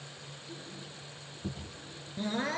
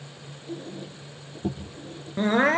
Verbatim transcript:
(no speech)